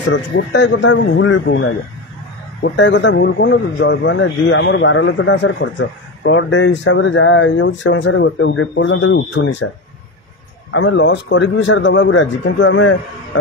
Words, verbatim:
गोटाए कथा भूल भी कहूना आज्ञा गोटाए कथा भूल कहून मैंने आम बार लक्ष टाँग सर खर्च पर डे हिसाब से जहाँ ये से अनुसार पर्यटन भी उठुनी सर आम लॉस करी सर दबा राजी किंतु आम